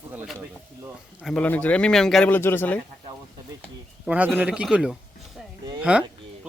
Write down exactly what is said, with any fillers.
আমি বললাম অনেক জোরে। আমি আমি গাড়ি বলে জোরে চালাই। তোমার হাজবেন্ড এটা কি কইলো? হ্যাঁ